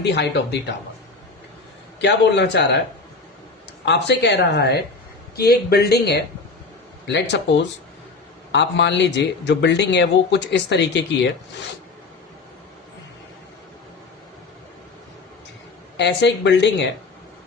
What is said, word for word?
The height of the tower. क्या बोलना चाह रहा है, आपसे कह रहा है कि एक बिल्डिंग है, लेट सपोज आप मान लीजिए जो बिल्डिंग है वो कुछ इस तरीके की है, ऐसे एक बिल्डिंग है